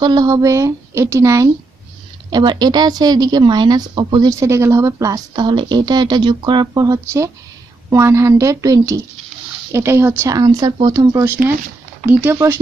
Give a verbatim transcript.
করলে হবে eighty nine. এবার এটা আছে এদিকে মাইনাস, অপোজিট সাইডে গেলে হবে প্লাস, তাহলে এটা এটা যোগ করার পর হচ্ছে ওয়ান হান্ড্রেড টোয়েন্টি। এটাই হচ্ছে আনসার প্রথম প্রশ্নের। দ্বিতীয় প্রশ্ন